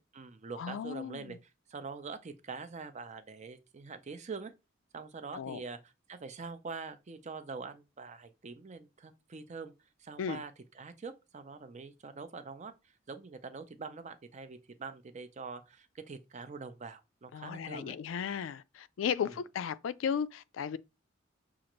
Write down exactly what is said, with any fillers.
Ừm, luộc cá rô đồng lên Ồ! này, sau đó gỡ thịt cá ra và để ch hạn chế xương ấy. Xong sau đó thì, Ồ. à, sẽ phải sao qua khi cho dầu ăn và hành tím lên th phi thơm, sao Ừm. qua thịt cá trước, sau đó rồi mới cho nấu vào rau ngót. Giống như người ta nấu thịt băm đó bạn, thì thay vì thịt băm thì đây cho cái thịt cá rô đồng vào, nó Ồ, khá là ra là thơm đấy. vậy ha! Nghe cũng Ừm. phức tạp quá chứ, tại vì